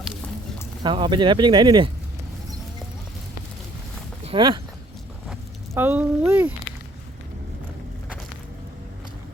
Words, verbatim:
เอาเอาไปยังไงไปยังไหนนี่นี่ฮะเอ้ย